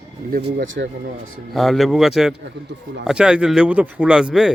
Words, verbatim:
লেবু গাছে এখনো আসেনি। আর লেবু গাছের এখন তো ফুল। আচ্ছা এই যে লেবু তো ফুল আসবে।